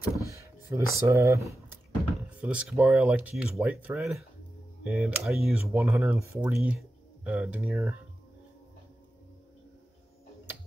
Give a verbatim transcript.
For this uh, for this Kabari, I like to use white thread, and I use one hundred forty uh, denier